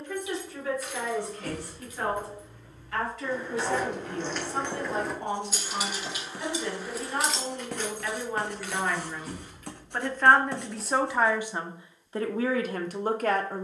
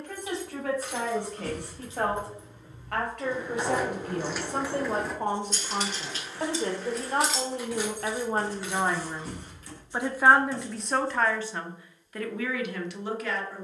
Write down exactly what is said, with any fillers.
Princess Drubetskaya's case, he felt, after her second appeal, something like qualms of conscience, evident that he not only knew everyone in the drawing room, but had found them to be so tiresome that it wearied him to look at or